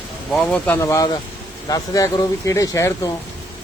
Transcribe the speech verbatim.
ਬਹੁਤ ਬਹੁਤ ਧੰਨਵਾਦ। ਦੱਸ ਦਿਆ ਕਰੋ ਵੀ ਕਿਹੜੇ ਸ਼ਹਿਰ ਤੋਂ